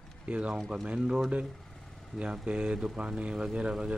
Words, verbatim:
ये गांव का मेन रोड है, यहाँ पे दुकानें वगैरह वगैरह